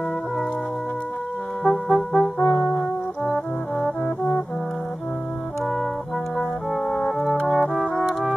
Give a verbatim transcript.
(no speech)